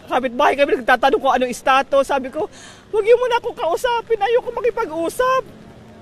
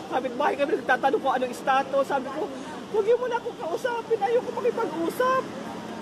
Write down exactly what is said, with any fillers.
Kapit-bahay kami, nagtatanong ko anong status. Sabi ko, huwag yun muna ako kausapin, ayoko makipag-usap.